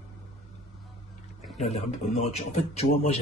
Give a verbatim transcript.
Là, là, non, tu, en fait, tu vois, moi,